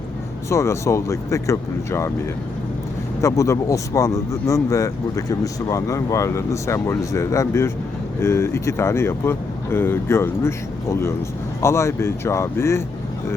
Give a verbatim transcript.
Sonra soldaki de Köprülü Camii. Tabi bu da Osmanlı'nın ve buradaki Müslümanların varlığını sembolize eden bir iki tane yapı görmüş oluyoruz. Alaybey Camii